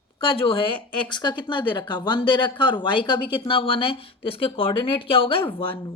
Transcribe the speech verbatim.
का जो है x का कितना दे रखा, वन दे रखा और y का भी कितना वन है, तो इसके कोऑर्डिनेट क्या हो गए वन